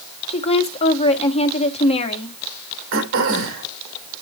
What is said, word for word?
She glanced over it and handed it to Mary.